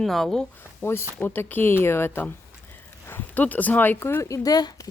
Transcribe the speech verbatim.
Ось отакий. Тут з гайкою йде